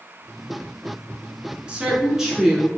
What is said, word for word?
Certain true